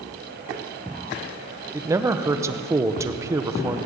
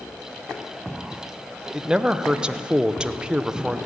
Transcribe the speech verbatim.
It never hurts a fool to appear before